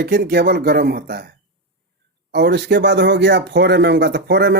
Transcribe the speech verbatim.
लेकिन केवल गर्म होता है। और इसके बाद हो गया फोर एम एम का। तो फोर एम एम